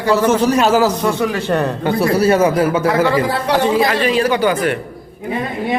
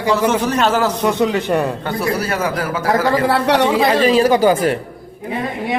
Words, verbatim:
চল্লিশ হাজার আছে, চল্লিশ হ্যাঁ চল্লিশ হাজার কত আছে?